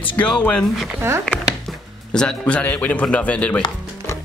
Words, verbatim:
It's going. Huh? Is that, was that it? We didn't put enough in, did we?